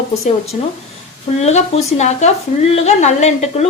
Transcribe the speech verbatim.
పూసే వచ్చును. ఫుల్గా పూసినాక ఫుల్గా నల్ల ఎంటుకలు